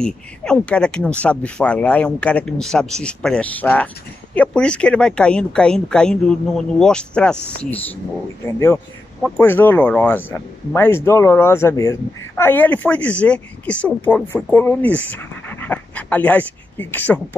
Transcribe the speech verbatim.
É um cara que não sabe falar, é um cara que não sabe se expressar. E é por isso que ele vai caindo, caindo, caindo no, no ostracismo, entendeu? Uma coisa dolorosa, mais dolorosa mesmo. Aí ele foi dizer que São Paulo foi colonizado. Aliás, que São Paulo